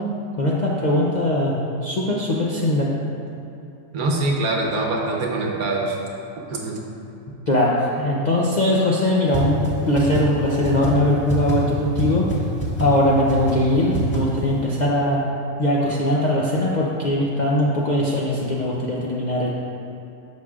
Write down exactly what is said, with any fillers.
con esta pregunta súper, súper similar. No, sí, claro, estamos bastante conectados. Claro. Entonces, José, mira, un placer, un placer enorme haber jugado esto contigo. Ahora me tengo que ir. Me gustaría empezar a ya a cocinar para la cena porque me está dando un poco de sueño, así que me gustaría terminar